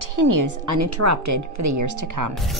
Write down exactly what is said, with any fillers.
continues uninterrupted for the years to come.